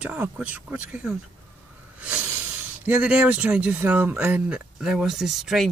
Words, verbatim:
dark. What's what's going on? The other day I was trying to film and there was this strange